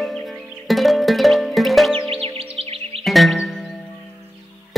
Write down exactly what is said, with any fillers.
(no speech)